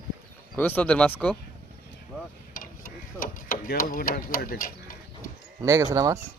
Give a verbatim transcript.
ওদের মাছকো নিয়ে গেছে না মাছ